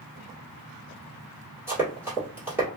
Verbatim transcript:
(no speech)